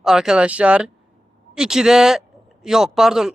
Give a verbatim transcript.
Arkadaşlar ikide yok pardon